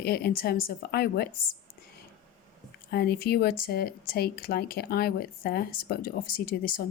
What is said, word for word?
in terms of eye widths. And if you were to take like your eye width there, but obviously do this on